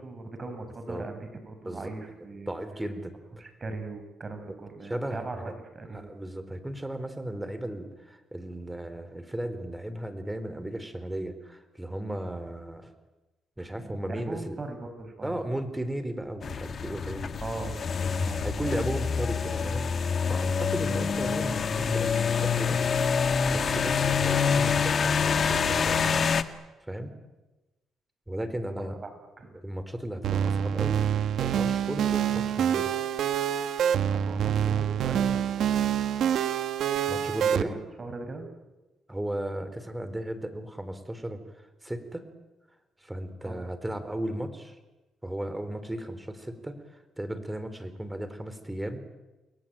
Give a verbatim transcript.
واخد جو ماتشات دوري اه امريكي برضه ضعيف، بالظبط ضعيف جدا. وكاري والكلام ده كله، يعني شبه بيلعب على الضعيف ه- تقريبا. ه- بالظبط هيكون شبه مثلا اللعيبه ال- ال- الفرق اللي بنلعبها اللي جايه من امريكا الشماليه، اللي هم مش عارف هم مين بس. لعبهم طري برضه اه شويه. مونتينيري بقى ومش عارف ايه والحاجات دي، اه هيكون لعبهم طري كده فاهم. فاعتقد ان انت يعني ممكن تلعب بالشكل ده، بس بس يبقى عندك استقرار فاهم. ولكن انا انا فاهمك. الماتشات اللي هتبقى اصعب قوي هو ماتش بورتو وماتش الكلاسيكو. طب هو ماتش بورتو ده امتى؟ ماتش بورتو ايه؟ شهر شهر ده كده؟ هو كاس العالم للانديه هيبدا يوم خمستاشر ستة، فانت اه هتلعب اول ماتش، فهو اول ماتش ليك خمستاشر ستة، تقريبا تاني ماتش هيكون بعدها بخمس ايام،